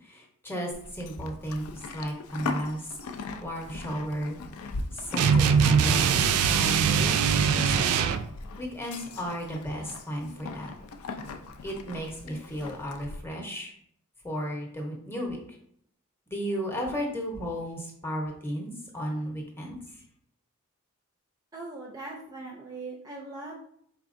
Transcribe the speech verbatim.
Just simple things like a mask, warm shower, weekends are the best time for that. It makes me feel uh, refreshed for the new week. Do you ever do home spa routines on weekends? Oh, definitely. I love